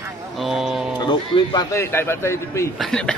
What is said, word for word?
Ồ. Đục nguyên pate, đại pate tí pi.